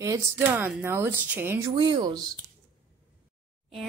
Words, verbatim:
It's done. Now let's change wheels.